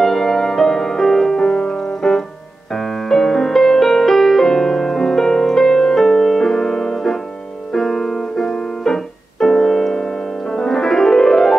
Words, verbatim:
(no speech)